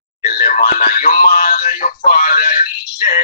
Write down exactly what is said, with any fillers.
Your mother, your father, each day.